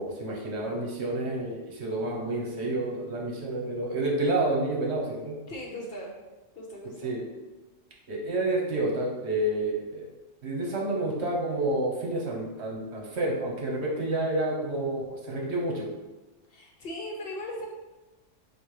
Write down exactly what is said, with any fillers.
se imaginaban misiones y se lo tomaban muy en serio las misiones de los, del pelado, del niño pelado, ¿sí? Sí, justo, justo, justo. Sí, eh, era divertido, tal. Eh, desde Sando me gustaba como Phineas and, and- and Ferb, aunque de repente ya era como, se repitió mucho. Sí, pero igual